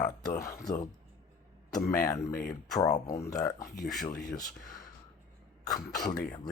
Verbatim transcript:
the the the man-made problem that usually is completely